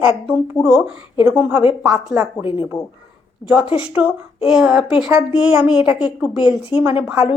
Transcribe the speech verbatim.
একদম পুরো এরকমভাবে পাতলা করে নেব। যথেষ্ট প্রেশার দিয়েই আমি এটাকে একটু বেলছি, মানে ভালো